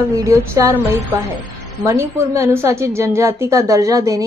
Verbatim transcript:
Video चार मई का है। मणिपुर में अनुसूचित जनजाति का दर्जा देने